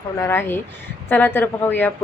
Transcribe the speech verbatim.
दाखवणार आहे. चला तर पाहूया